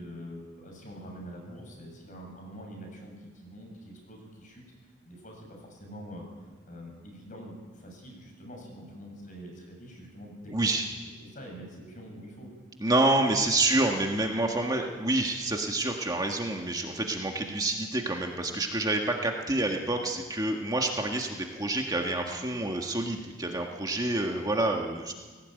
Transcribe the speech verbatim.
Heu, ah, si on le ramène à la course, c'est s'il y a un un moment, il y a une action qui qui monte, qui explose ou qui chute, des fois, c'est pas forcément, heu, hem, évident ou facile, justement, sinon tout le monde serait serait riche, justement, Oui. d'excepter ça et mettre ses pions où il faut. Non, mais c'est sûr, mais même moi, enfin moi, oui, ça c'est sûr, tu as raison, mais je en fait, je manquais de lucidité quand même parce que ce que j'avais pas capté à l'époque, c'est que moi, je pariais sur des projets qui avaient un fond, heu, solide, qui avaient un projet, heu, voilà, heu,